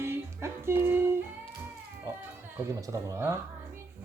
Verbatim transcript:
하트. 어, 거기만 쳐다보나?